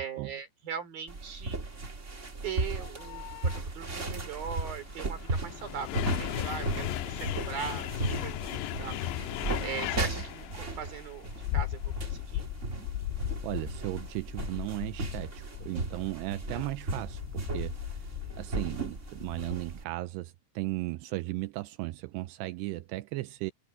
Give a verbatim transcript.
é, realmente ter um comportamento dormir melhor, ter uma vida mais saudável. Claro, quero celebrar, é, você acha que fazendo de casa eu vou conseguir? Olha, seu objetivo não é estético, então é até mais fácil, porque assim, malhando em casa tem suas limitações, você consegue até crescer